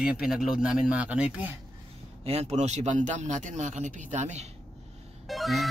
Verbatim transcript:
Yung pinagload namin mga kanipi. Ayan, puno si bandam natin mga kanipi. Dami. Ayan.